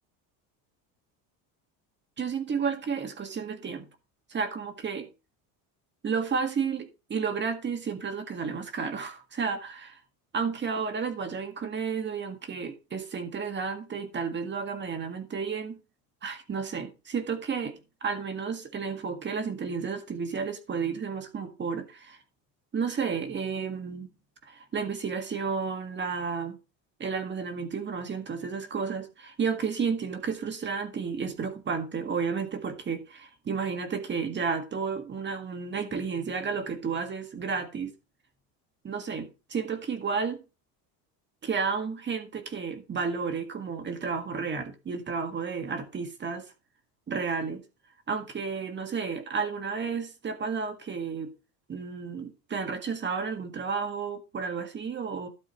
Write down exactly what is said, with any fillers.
Yo siento igual que es cuestión de tiempo. O sea, como que lo fácil y lo gratis siempre es lo que sale más caro. O sea, aunque ahora les vaya bien con eso y aunque esté interesante y tal vez lo haga medianamente bien, ay, no sé, siento que al menos el enfoque de las inteligencias artificiales puede irse más como por, no sé, em, la investigación, la, el almacenamiento de información, todas esas cosas. Y aunque sí entiendo que es frustrante y es preocupante, obviamente porque imagínate que ya todo una, una inteligencia haga lo que tú haces gratis. No sé, siento que igual queda aún gente que valore como el trabajo real y el trabajo de artistas reales. Aunque, no sé, ¿alguna vez te ha pasado que mm, te han rechazado en algún trabajo por algo así o